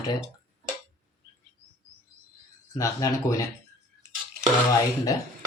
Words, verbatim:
എന്താ ഇതാണ് കൂന് ആയിട്ടുണ്ട്.